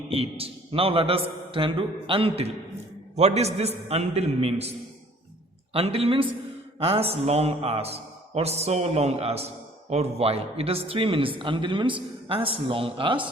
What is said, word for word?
eat. Now let us turn to until. What is this until means? Until means as long as, or so long as, or while. It has three meanings. Until means as long as,